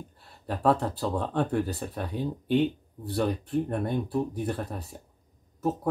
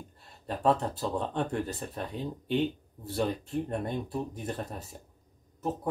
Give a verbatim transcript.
La pâte absorbera un peu de cette farine et vous n'aurez plus le même taux d'hydratation. Pourquoi